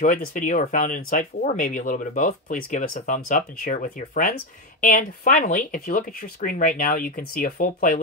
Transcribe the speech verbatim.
enjoyed this video or found it insightful, or maybe a little bit of both, please give us a thumbs up and share it with your friends. And finally, if you look at your screen right now, you can see a full playlist